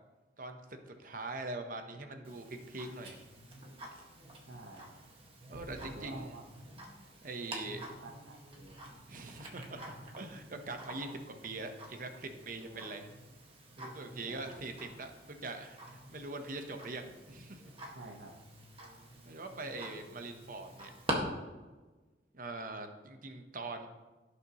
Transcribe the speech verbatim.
ตอนศึกสุดท้ายอะไรประมาณนี้ให้มันดูพีคๆหน่อยเออแต่จริงๆไอ้ก็กลับมายี่สิบกว่าปีแล้วอีกสักสิบปีจะเป็นอะไรตัวทีก็สี่สิบแล้วเพิ่งจะไม่รู้วันพี่จะจบหรือยังใช่ครับแต่ว่าไปมารินฟอร์ดเนี่ยจริงๆตอน